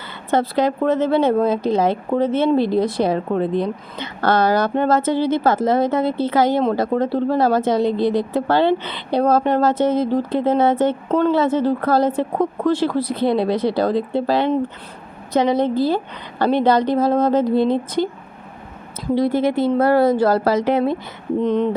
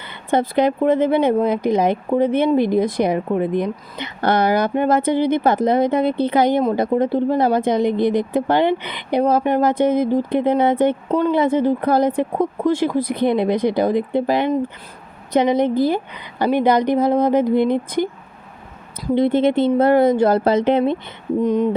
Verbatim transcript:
Subscribe করে দেবেন এবং একটি লাইক করে দিন, ভিডিও শেয়ার করে দিন। আর আপনার বাচ্চা যদি পাতলা হয়ে থাকে কি খাইয়ে মোটা করে তুলবেন আমার চ্যানেলে গিয়ে দেখতে পারেন। এবং আপনার বাচ্চা যদি দুধ খেতে না চায় কোন গ্লাসে দুধ খাওয়ালে সে খুব খুশি খুশি খেয়ে নেবে সেটাও দেখতে পারেন চ্যানেলে গিয়ে। আমি ডালটি ভালোভাবে ধুয়ে নিচ্ছি, দুই থেকে তিনবার জল পাল্টে আমি